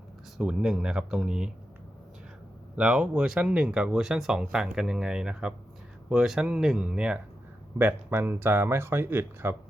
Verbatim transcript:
ศูนย์หนึ่งนะครับตรงนี้แล้วเวอร์ชันหนึ่งกับเวอร์ชันสองต่างกันยังไงนะครับเวอร์ชันหนึ่งเนี่ยแบตมันจะไม่ค่อยอึดครับ